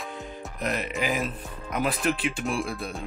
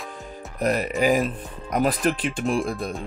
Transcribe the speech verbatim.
uh, and I'm gonna still keep the, mo the